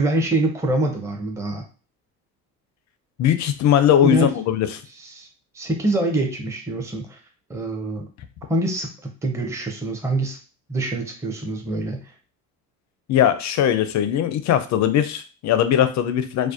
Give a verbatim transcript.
güven şeyini kuramadılar mı daha? Büyük ihtimalle o yüzden Bunu olabilir. sekiz ay geçmiş diyorsun. Ee, hangi sıklıkta görüşüyorsunuz? Hangi sık- dışarı çıkıyorsunuz böyle? Ya şöyle söyleyeyim, iki haftada bir ya da bir haftada bir falan